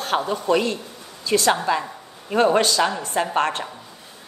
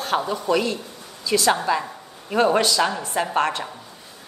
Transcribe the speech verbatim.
好的回忆去上班，因为我会赏你三巴掌。